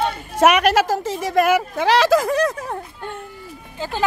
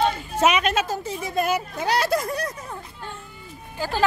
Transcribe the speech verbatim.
Sa akin na tong teddy bear. Tara! Ito na.